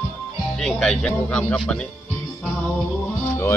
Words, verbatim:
ปิ้งไก่เชียงคงคำครับวันนี้โดย